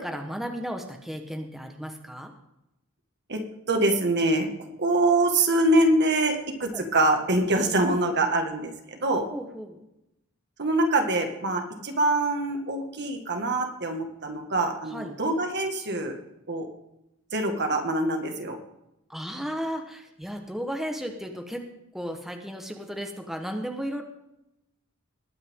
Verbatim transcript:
から学び直した経験ってありますか？えっとですね、ここ数年でいくつか勉強したものがあるんですけど、ほうほう。その中で、まあ、一番大きいかなって思ったのが、あの、はい。動画編集をゼロから学んだんですよ。ああ、いや、動画編集っていうと結構最近の仕事ですとか、何でもいろ